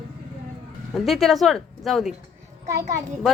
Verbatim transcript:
दे तिला सोड, जाऊ दे. काय काढली?